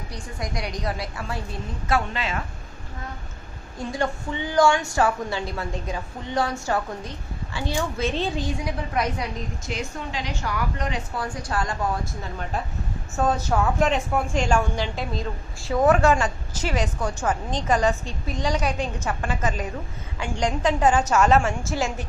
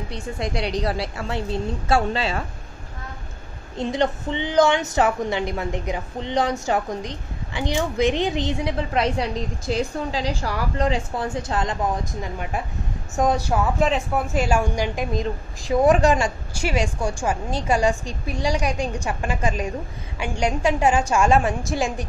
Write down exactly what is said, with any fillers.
Pieces అయితే రెడీగా ఉన్నాయి. అమ్మ ఇవి ఇంకా ఉన్నాయా? ఇందులో ఫుల్ ఆన్ స్టాక్ ఉందండి మన దగ్గర, ఫుల్ ఆన్ స్టాక్ ఉంది. And you know very reasonable price అండి. ఇది చేస్తూ ఉంటేనే షాప్లో రెస్పాన్స్ చాలా బాగా వచ్చిందనమాట. సో షాప్లో రెస్పాన్స్ ఎలా ఉందంటే మీరు షూర్గా నచ్చి వేసుకోవచ్చు అన్ని కలర్స్కి. పిల్లలకైతే ఇంక చెప్పనక్కర్లేదు. అండ్ లెంత్ అంటారా, చాలా మంచి లెంత్